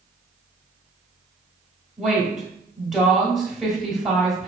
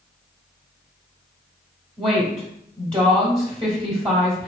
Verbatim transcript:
Weight dogs fifty-five